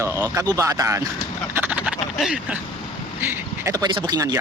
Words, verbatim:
Oo, kagubatan. Ito pwede sa bookingan yan.